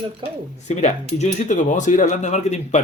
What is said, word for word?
Al cabo. Sí, mira, y yo insisto que vamos a seguir hablando de marketing para